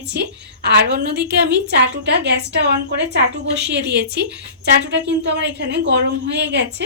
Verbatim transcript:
আর অন্যদিকে আমি চাটুটা গ্যাসটা অন করে চাটু বসিয়ে দিয়েছি। চাটুটা কিন্তু আমার এখানে গরম হয়ে গেছে।